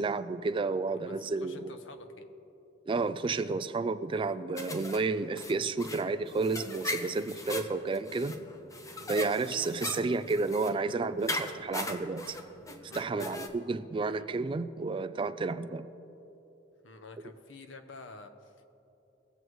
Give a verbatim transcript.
لعب وكده واقعد بس تخش انت انزل. واصحابك ايه؟ اه تخش انت واصحابك وتلعب اونلاين اف بي اس شوتر عادي خالص بمسدسات مختلفة وكلام كده. فهي عارف س- في السريع كده اللي هو انا عايز العب دلوقتي افتح العبها دلوقتي. افتحها من على جوجل بمعنى الكلمة وتقعد تلعب بقى. مم، انا كان في لعبة